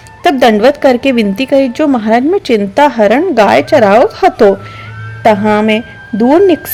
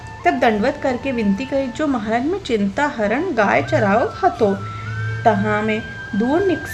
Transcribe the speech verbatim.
तब दंडवत करके विनती करी, जो महाराज में चिंता हरण गाय चराओ हतो, तहाँ में दूर निकस